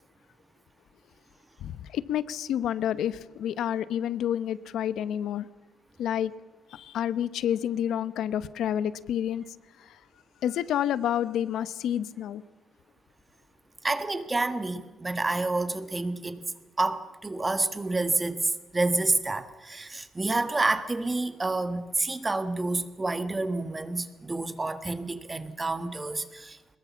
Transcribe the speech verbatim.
It makes you wonder if we are even doing it right anymore. Like, are we chasing the wrong kind of travel experience? Is it all about the must seeds now? I think it can be, but I also think it's up to us to resist resist that. We have to actively um, seek out those quieter moments, those authentic encounters,